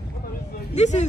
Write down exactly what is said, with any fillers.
This is